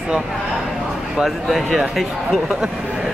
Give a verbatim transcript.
Só quase dez reais, pô.